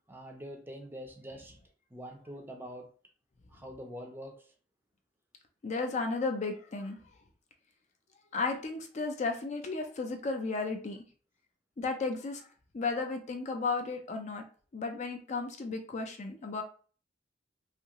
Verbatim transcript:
Uh, do you think there's just one truth about how the world works? There's another big thing. I think there's definitely a physical reality that exists whether we think about it or not. But when it comes to big question about